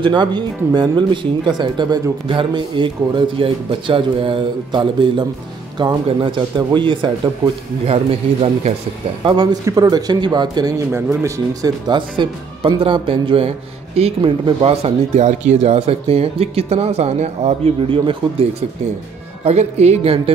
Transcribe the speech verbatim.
जनाब ये एक मैनुअल मशीन का सेटअप है जो घर में एक औरत या एक बच्चा जो है तालिब इल्म काम करना चाहता है वो ये सेटअप को घर में ही रन कर सकता है। अब हम इसकी प्रोडक्शन की बात करेंगे। मैनुअल मशीन से दस से पंद्रह पेन जो हैं एक मिनट में बासानी तैयार किए जा सकते हैं। ये कितना आसान है आप ये वीडियो में खुद देख सकते हैं। अगर एक घंटे